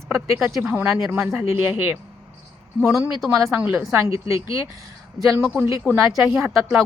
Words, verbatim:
प्रत्येकाची भावना निर्माण झालेली आहे. म्हणून मी तुम्हाला सांगलं सांगितले की जन्मकुंडली कुणाच्याही हातात लागू